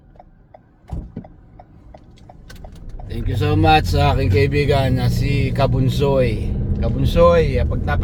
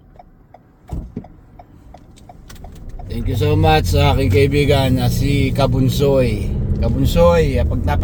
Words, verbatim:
Thank you so much sa aking kaibigan na si Kabunsoy. Kabunsoy, pag